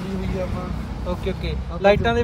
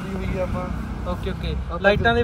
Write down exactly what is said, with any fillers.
ਹੋਈ ਆਪਾਂ okay okay ਲਾਈਟਾਂ